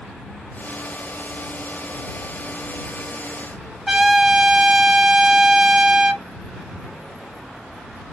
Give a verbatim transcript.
(no speech)